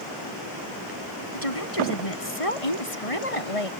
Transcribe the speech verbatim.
Don't have to admit, so indiscriminately.